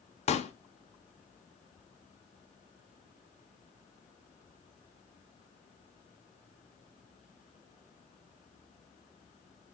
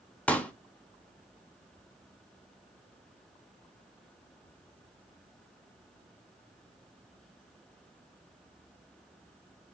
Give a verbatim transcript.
(no speech)